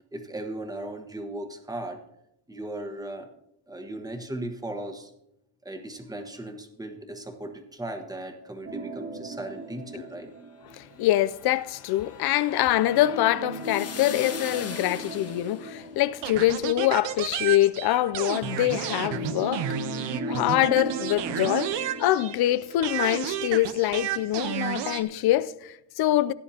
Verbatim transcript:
If everyone around you works hard, you are uh, uh, you naturally follows. A disciplined students build a supportive tribe. That community becomes a silent teacher, right? Yes, that's true. And uh, another part of character is uh, gratitude, you know, like students who appreciate uh, what they have worked harder with joy. A grateful mind stays light, you know, not anxious. So